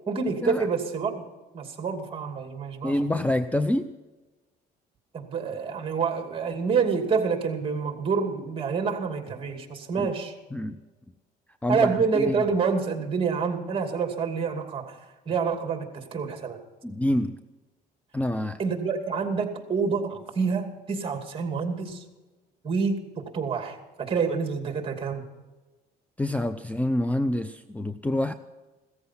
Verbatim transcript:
ممكن يكتفي بس برضه بس برضه فعلا ما ما يشبعش البحر. البحر هيكتفي؟ طب يعني هو علميا يكتفي، لكن بمقدور بعيننا احنا ما يكتفيش، بس ماشي. مم. انا بما انك انت راجل مهندس قد الدنيا يا عم، انا هسألك سؤال ليه علاقه ليه علاقه بقى بالتفكير والحسابات. الدين. انا مع انت دلوقتي عندك اوضه فيها تسعة وتسعين مهندس ودكتور واحد، فكده يبقى نسبه الدكاتره كام؟ تسعة وتسعين مهندس ودكتور واحد.